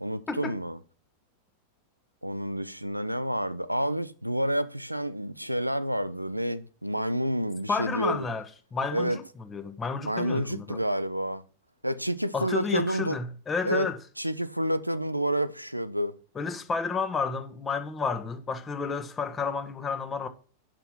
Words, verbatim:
Unuttun mu? Onun dışında ne vardı? Abi duvara yapışan şeyler vardı. Ne? Maymun mu? Spiderman'ler. Maymuncuk evet. mu diyorduk? Maymuncuk demiyorduk bunlara. Galiba. Ya çiki atıyordu yapışırdı. Evet evet. Çiki fırlatıyordun duvara yapışıyordu. Böyle Spiderman vardı, maymun vardı. Başka böyle süper kahraman gibi kahramanlar var.